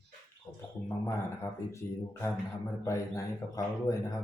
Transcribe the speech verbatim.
ขอบคุณมากๆนะครับ เอฟ ซี ทุกท่านนะครับไม่ได้ไปไหนกับเขาด้วยนะครับ